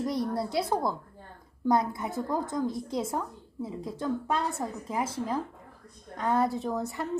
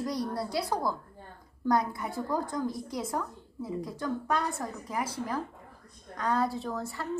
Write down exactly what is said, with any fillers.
집에 있는 깨소금만 가지고 좀 익게 해서 이렇게 좀 빻아서 이렇게 하시면 아주 좋은 삼